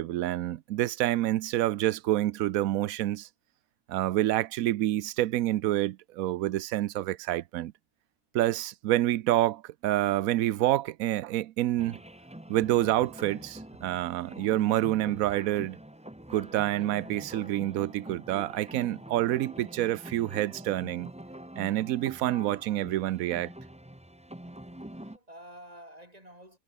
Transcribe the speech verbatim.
And this time, instead of just going through the motions, uh, we'll actually be stepping into it uh, with a sense of excitement. Plus, when we talk, uh, when we walk in, in with those outfits, uh, your maroon embroidered kurta and my pastel green dhoti kurta, I can already picture a few heads turning, and it'll be fun watching everyone react.